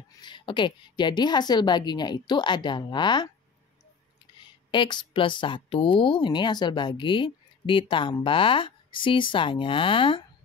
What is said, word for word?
Oke, jadi hasil baginya itu adalah X plus satu, ini hasil bagi, ditambah sisanya